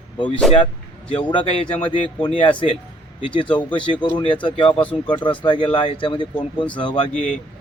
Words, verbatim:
भविष्यात जेवढं काही याच्यामध्ये कोणी असेल याची चौकशी करून याचं केव्हापासून कट रचला गेला, याच्यामध्ये कोण कोण सहभागी आहे,